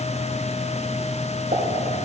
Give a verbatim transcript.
(no speech)